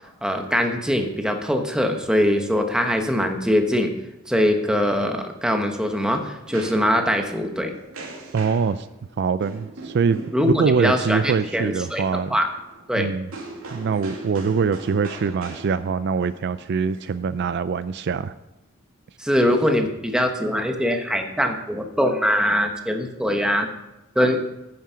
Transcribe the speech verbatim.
呃干净，比较透彻，所以说它还是蛮接近这个刚才我们说什么，就是麻辣袋福，对。哦，好的，所以如果你比较喜欢甜水的话，对。嗯，那我我如果有机会去马来西亚的话，那我一定要去千本拿来玩一下。是，如果你比较喜欢一些海上活动啊、潜水啊，跟